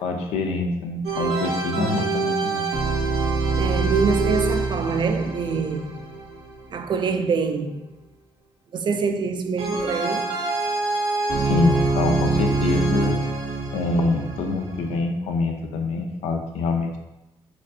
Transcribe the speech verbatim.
a diferença, né? Mas aqui realmente é muito ruim. É, Minas tem essa fama, né? De acolher bem. Você sente isso mesmo por aí? Sim, então, com certeza, é, todo mundo que vem comenta também, fala que realmente